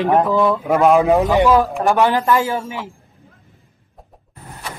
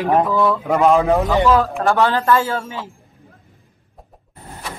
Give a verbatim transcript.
Hindi po. Trabaho na ulit. Opo, trabaho na tayo, Yorme.